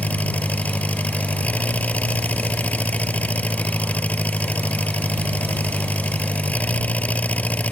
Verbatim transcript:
(no speech)